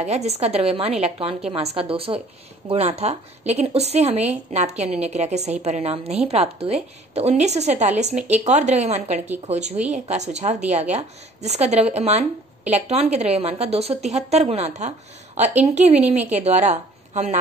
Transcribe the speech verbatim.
गया जिसका द्रव्यमान इलेक्ट्रॉन के मास का दो सौ गुणा था, लेकिन उससे हमें नाभिकीय की अन्योन्य क्रिया के सही परिणाम नहीं प्राप्त हुए। तो उन्नीस सौ सैंतालीस में एक और द्रव्यमान कण की खोज हुई का सुझाव दिया गया जिसका द्रव्यमान इलेक्ट्रॉन के द्रव्यमान का दो सौ तिहत्तर गुणा था, और इनके विनिमय के द्वारा हम